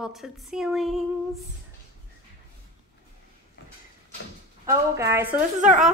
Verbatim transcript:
Vaulted ceilings. Oh guys, so this is our office.